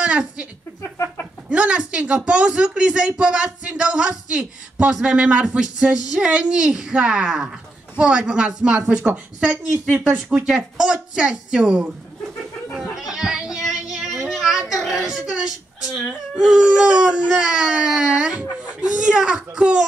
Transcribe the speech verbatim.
No na ścięgo pouzukli se i powadcim do hości. Pozwemy Marfuśce żenicha. Chodź, Marfuśko, sednij si troszkę od czasu. Nie, nie, nie, nie, drż, drż. No ne, jako